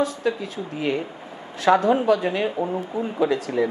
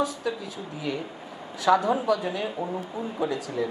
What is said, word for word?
সমস্ত কিছু দিয়ে সাধন ভজনের অনুকূল করেছিলেন।